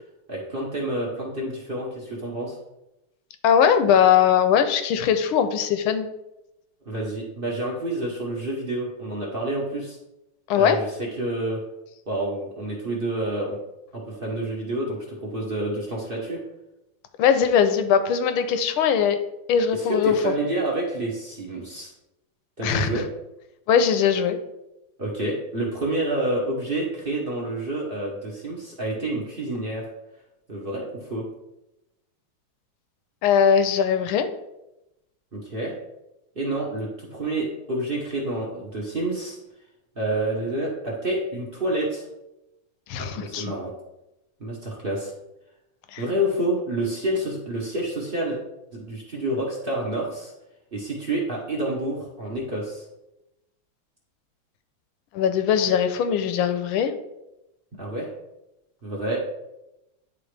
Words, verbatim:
Avec plein de thèmes, heu, plein de thèmes différents, qu'est-ce que tu en penses? Ah ouais, bah ouais, je kifferais de fou, en plus c'est fun. Vas-y, bah, j'ai un quiz, heu, sur le jeu vidéo. On en a parlé en plus. Ah Heu, je ouais? sais que, bah, on on est tous les deux, heu, un peu fans de jeux vidéo, donc je te propose de de se lancer là-dessus. Vas-y, vas-y, bah pose-moi des questions et, et je Est-ce que tu répondrai es aux fois. familière avec les Sims? Tu as déjà joué? Ouais, j'ai déjà joué. OK. Le premier er objet créé dans le jeu, heu, de Sims a été une cuisinière. Vrai ou faux? Euh, je dirais vrai. OK. Et non, le tout premier objet créé dans The Sims, heu, a été une toilette. Bah, c'est Ok. marrant. Masterclass. Vrai ou faux? Le siège soc le siège social du studio Rockstar North est situé à Édimbourg, en Écosse. Ah bah de base, je dirais faux, mais je dirais vrai. Ah ouais? Vrai.